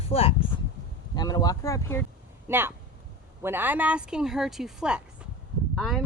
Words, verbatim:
flex. Now I'm going to walk her up here. Now, when I'm asking her to flex, I'm